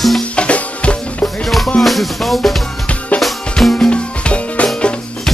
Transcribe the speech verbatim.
Ain't no bosses, folks.